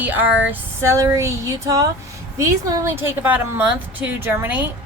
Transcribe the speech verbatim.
are celery Utah. These normally take about a month to germinate.